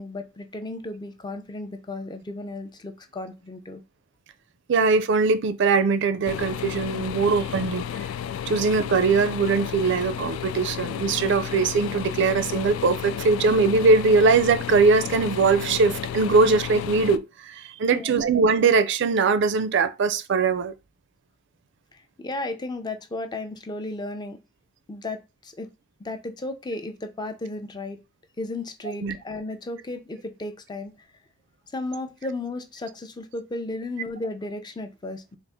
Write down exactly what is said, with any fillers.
but pretending to be confident because everyone else looks confident too. Yeah, if only people admitted their confusion more openly. Choosing a career wouldn't feel like a competition. Instead of racing to declare a single perfect future, maybe we'd realize that careers can evolve, shift, and grow just like we do. And that choosing one direction now doesn't trap us forever. Yeah, I think that's what I'm slowly learning. That's it, that it's okay if the path isn't right, isn't straight, and it's okay if it takes time. Some of the most successful people didn't know their direction at first.